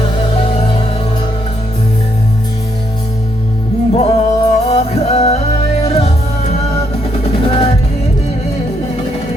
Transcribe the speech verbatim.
บอกเคย